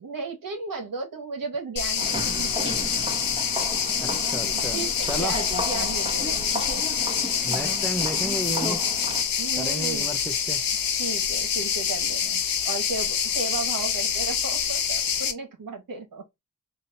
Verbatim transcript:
नहीं ट्रिक मत दो, तुम मुझे बस ज्ञान दो। अच्छा अच्छा चलो नेक्स्ट टाइम देखेंगे, ये करेंगे एक बार फिर से। ठीक है फिर से कर लेना और सेवा भाव करते रहो, पुण्य कमाते रहो।